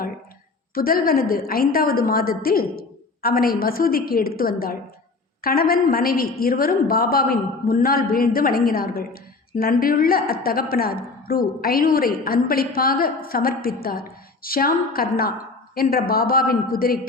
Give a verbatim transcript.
புதல்வனது ஐந்தாவது மாதத்தில் அவனை மசூதிக்கு எடுத்து வந்தாள். கணவன் மனைவி இருவரும் பாபாவின் முன்னால் வீழ்ந்து வணங்கினார்கள். நன்றியுள்ள அத்தகப்பனார் ரூ ஐநூறை அன்பளிப்பாக சமர்ப்பித்தார். ஷியாம் கர்ணா என்ற பாபாவின் குதிரைக்கு